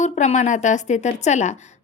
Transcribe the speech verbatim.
प्रमाणात असते. तर चला